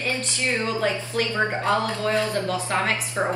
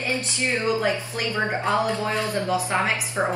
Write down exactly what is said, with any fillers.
into like flavored olive oils and balsamics for a